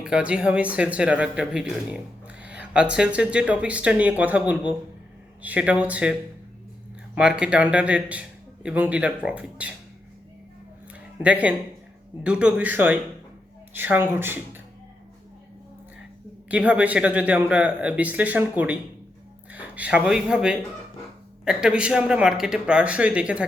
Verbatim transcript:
কাজী হামিদ সেলসের আর একটা ভিডিও নিয়ে। আজ সেলসের যে টপিক্সটা নিয়ে কথা বলবো সেটা হচ্ছে মার্কেট আন্ডার রেট এবং ডিলার প্রফিট। দেখেন, দুটো বিষয় সাংঘর্ষিক। কিভাবে সেটা যদি আমরা বিশ্লেষণ করি, স্বাভাবিকভাবে একটা বিষয় আমরা মার্কেটে প্রায়শই দেখে থাকি,